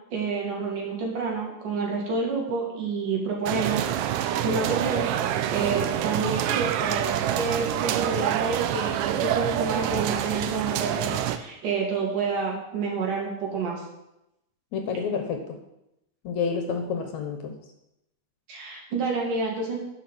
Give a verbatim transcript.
eh, nos reunimos temprano con el resto del grupo y proponemos una reunión eh, con mi equipo para ver qué posibilidades hay de que este fin de semana que viene con nosotros eh, todo pueda mejorar un poco más. Me parece perfecto. Y ahí lo estamos conversando entonces. Dale, amiga, entonces